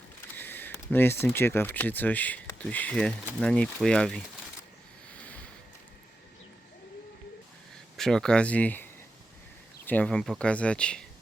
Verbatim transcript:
No jestem ciekaw, czy coś tu się na niej pojawi. Przy okazji chciałem wam pokazać